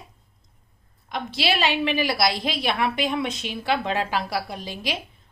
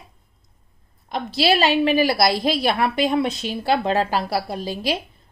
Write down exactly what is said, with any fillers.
अब ये लाइन मैंने लगाई है, यहाँ पे हम मशीन का बड़ा टांका कर लेंगे